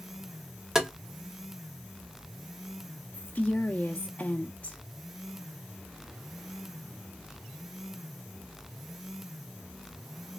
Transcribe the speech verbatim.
Furious ant.